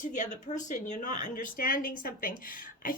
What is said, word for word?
to the other person, you're not understanding something. I